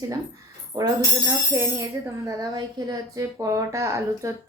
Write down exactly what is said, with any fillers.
ছিলাম, ওরাও দুজনেও খেয়ে নিয়েছে। তোমার দাদাভাই খেলে হচ্ছে পরোটা, আলু চচ্চড়ি